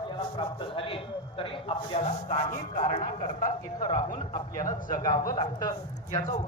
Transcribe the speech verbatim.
आपल्याला प्राप्त झाली तरी आपल्याला काही कारणाकरता इथं राहून आपल्याला जगावं लागतं याचा